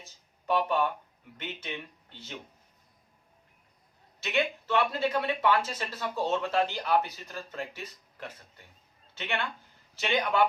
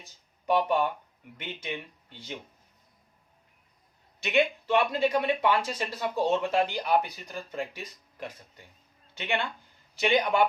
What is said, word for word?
पापा beaten you. ठीक है, तो आपने देखा मैंने पांच छह सेंटेंस आपको और बता दिए, आप इसी तरह प्रैक्टिस कर सकते हैं। ठीक है ना, चलिए अब आप